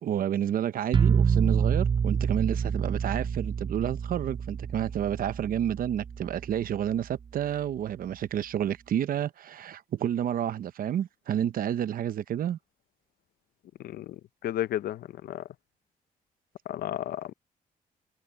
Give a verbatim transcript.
وبالنسبة لك عادي وفي سن صغير، وانت كمان لسه هتبقى بتعافر، انت بتقول هتتخرج، فانت كمان هتبقى بتعافر جنب ده انك تبقى تلاقي شغلانة ثابتة، وهيبقى مشاكل الشغل كتيرة، وكل ده مرة واحدة. فاهم؟ هل انت قادر لحاجة زي كده؟ مم، كده كده يعني انا انا